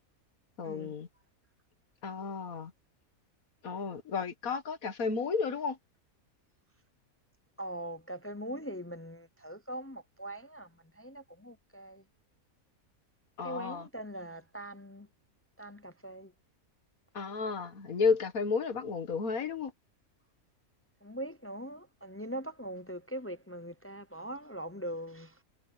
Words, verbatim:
Ừ. Ừm, ờ, ờ, rồi có có cà phê muối nữa đúng không? Ồ, cà phê muối thì mình thử có một quán à, mình thấy nó cũng ok. Cái quán Ờ, tên là Tan Tan Cà Phê. à, hình như cà phê muối là bắt nguồn từ Huế đúng không? Không biết nữa, hình như nó bắt nguồn từ cái việc mà người ta bỏ lộn đường